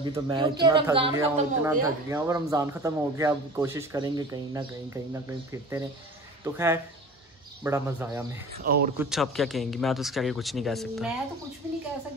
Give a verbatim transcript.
अभी तो मैं इतना थक गया हूँ इतना थक गया हूँ। रमज़ान ख़त्म हो गया, अब कोशिश करेंगे कहीं ना कहीं कहीं ना कहीं फिरते रहें। तो खैर बड़ा मज़ा आया मैं। और कुछ आप क्या कहेंगे? मैं तो उसके आगे कुछ नहीं कह सकता। मैं तो कुछ भी नहीं कह सकती।